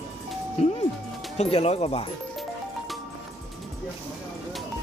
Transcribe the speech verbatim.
เพิ่งจะร้อยกว่าบาท